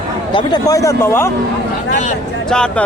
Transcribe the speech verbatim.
গাভিটা কয় দাঁত বাবা? চার দাঁত।